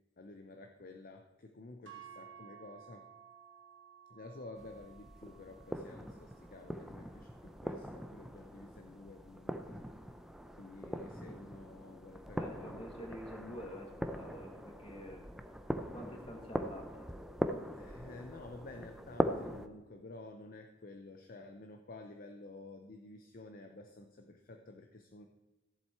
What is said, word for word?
a lui rimarrà quella che comunque ci sta come cosa. Nella sua vabbè vale di più, però poi si è stasticata, invece questo è un po' di divisa in due, quindi se uno vuole fare la sua divisa in due deve aspettare, perché quante stanze ha? Eh, no, va bene, a tanti comunque, però non è quello, cioè almeno qua a livello di divisione è abbastanza perfetto perché sono